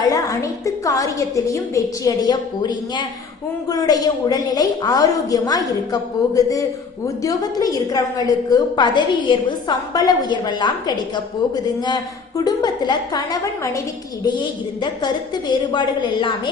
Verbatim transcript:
அனைத்து காரியத்திலையும் வெற்றியடைய போறீங்க. உங்களுடைய உடல்நிலை ஆரோக்கியமா இருக்க போகுது. உத்தியோகத்துல இருக்கிறவங்களுக்கு பதவி உயர்வு, சம்பள உயர்வெல்லாம் கிடைக்க போகுதுங்க. குடும்பத்துல கணவன் மனைவிக்கு இடையே இருந்த கருத்து வேறுபாடுகள் எல்லாமே